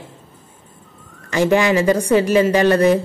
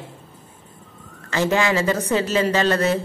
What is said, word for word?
അതിന്റെ അനദർ സൈഡിൽ എന്താ ഉള്ളത്?